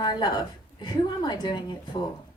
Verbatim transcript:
My love, who am I doing it for?